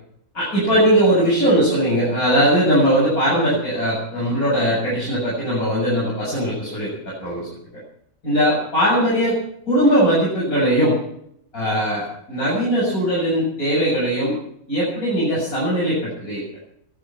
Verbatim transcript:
அ இப்ப நீங்க ஒரு விஷயம் ஒண்ணு சொன்னீங்க. அதாவது நம்ம வந்து பாரம்பரிய அ நம்மளோட ட்ரெடிஷன பத்தி நம்ம வந்து நம்ம பசங்களுக்கு சொல்லி தரணும்னு சொல்லிட்டு. இந்த பாரம்பரிய குடும்ப மதிப்புகளையும், அ நவீன சூழலின் தேவைகளையும் எப்படி நீங்க சமநிலைப்படுத்துவீங்க?